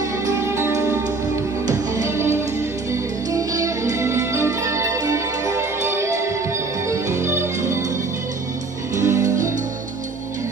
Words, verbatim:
(no speech)